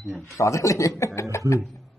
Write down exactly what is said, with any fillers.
嗯，少这里。